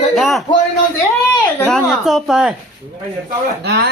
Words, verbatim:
Nè, nè, nhật chộp về. Nè.